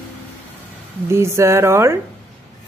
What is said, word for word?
These are all